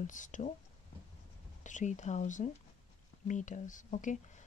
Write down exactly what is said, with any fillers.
to three thousand meters. Okay,